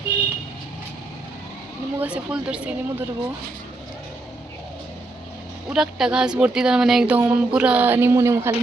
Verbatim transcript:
নিমু গাছে ফুল ধরছি, নিমু ধরবো। পুরা একটা গাছ ভর্তি, তার মানে একদম পুরা নিমু নিমু খালি।